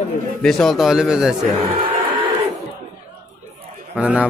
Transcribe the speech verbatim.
besh olti oylik o'zasi. Mana